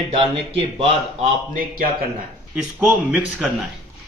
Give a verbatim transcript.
डालने के बाद आपने क्या करना है, इसको मिक्स करना है।